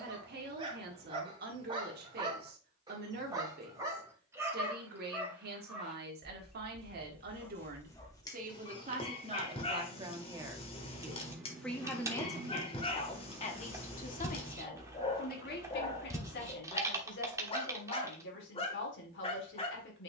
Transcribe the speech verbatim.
had a pale, handsome, ungirlish face, a Minerval face, steady, grave, handsome eyes, and a fine head unadorned, save with a classic knot of black-brown hair. You, for you have emancipated yourself, at least to some extent, from the great fingerprint obsession which has possessed the legal mind ever since Galton published his epic